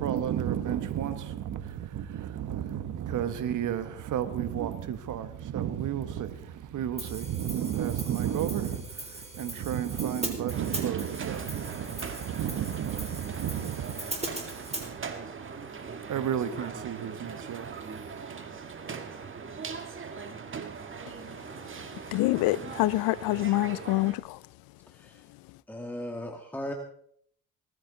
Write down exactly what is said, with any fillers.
crawl under a bench once because he uh, felt we've walked too far. So we will see. We will see. I'll pass the mic over and try and find the budget closed. I really can't see his next yet. David, how's your heart? How's your mind? What's going on with your cold? Uh, heart.